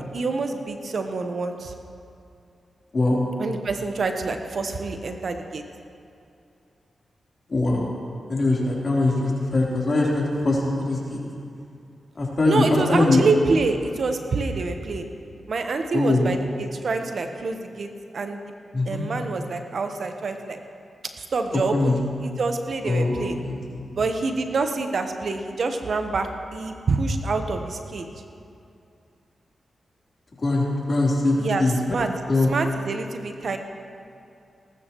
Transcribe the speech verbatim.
he almost beat someone once when the Wow. person tried to like forcefully enter the gate. Wow. Anyways, like that was justified because why are you trying to force him to this gate? After No, you it was after actually you play. It was play they were playing. My auntie was by the oh gate trying to like close the gate, and the uh, man was like outside trying to like stop, Joe, open open it. It was play they were Oh playing. But he did not see it as play. He just ran back. He pushed out of his cage. to go and to go and save Yeah, the smart. Smart dog. is a little bit tight.